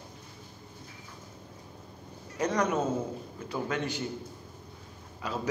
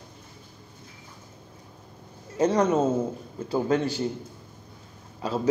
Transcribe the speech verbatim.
אין לנו בתור בן אישי הרבה